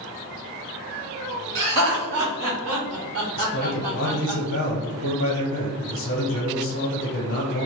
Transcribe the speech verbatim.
Right, a lot of things have failed. Poor management, the sudden general slump, I think a non